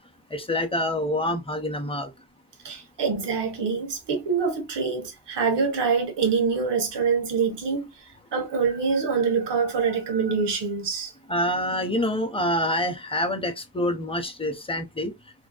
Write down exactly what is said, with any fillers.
It's like a warm hug in a mug. Exactly. Speaking of treats, have you tried any new restaurants lately? I'm always on the lookout for recommendations. Uh, you know, uh, I haven't explored much recently.